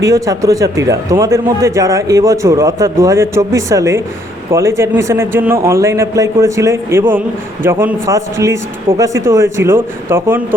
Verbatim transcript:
প্রিয় ছাত্রছাত্রীরা, তোমাদের মধ্যে যারা এবছর অর্থাৎ দু হাজার চব্বিশ সালে কলেজ অ্যাডমিশনের জন্য অনলাইন অ্যাপ্লাই করেছিলে এবং যখন ফার্স্ট লিস্ট প্রকাশিত হয়েছিল তখন